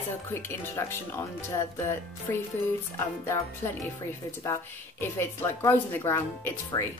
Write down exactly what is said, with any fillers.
A quick introduction onto the free foods. Um, there are plenty of free foods about. If it's like grows in the ground, it's free.